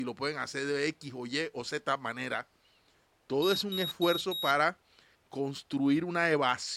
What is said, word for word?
y lo pueden hacer de X o Y o Z manera. Todo es un esfuerzo para construir una evasión